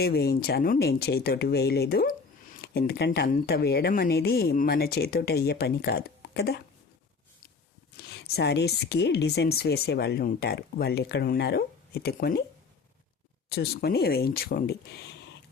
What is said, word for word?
వేయించాను, నేను చేతితోటి వేయలేదు. ఎందుకంటే అంత వేయడం అనేది మన చేతితోటి అయ్యే పని కాదు కదా. శారీస్కి డిజైన్స్ వేసే వాళ్ళు ఉంటారు, వాళ్ళు ఎక్కడ ఉన్నారో వెతుక్కొని చూసుకొని వేయించుకోండి.